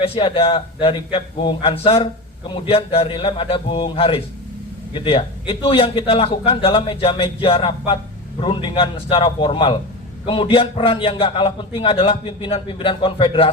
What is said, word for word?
Ada dari Cap Bung Ansar, kemudian dari Lem ada Bung Haris, gitu ya. Itu yang kita lakukan dalam meja-meja rapat perundingan secara formal. Kemudian peran yang nggak kalah penting adalah pimpinan-pimpinan konfederasi.